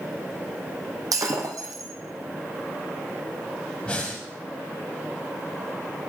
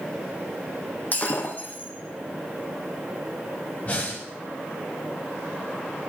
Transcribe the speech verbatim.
(no speech)